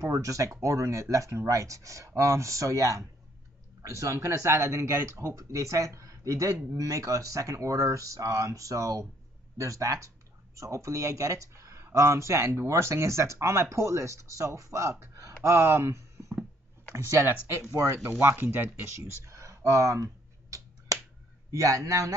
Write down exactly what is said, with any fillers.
people were just like ordering it left and right. Um, so yeah, so I'm kind of sad I didn't get it. Hope they said they did make a second order. Um, so there's that. So hopefully I get it. Um, so yeah, and the worst thing is that's on my pull list. So fuck. Um, so yeah, that's it for the Walking Dead issues. Um, yeah, now.